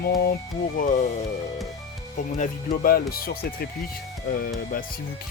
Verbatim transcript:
Pour, euh, pour mon avis global sur cette réplique, euh, bah, si vous